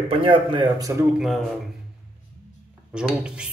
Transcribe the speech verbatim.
Понятные, абсолютно жрут все.